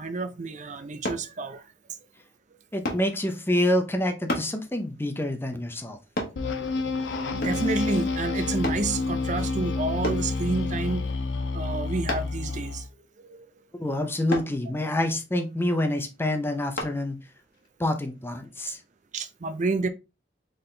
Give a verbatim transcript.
Reminder of na- uh, nature's power. It makes you feel connected to something bigger than yourself. Definitely, and it's a nice contrast to all the screen time uh, we have these days. Oh, absolutely. My eyes thank me when I spend an afternoon potting plants. My brain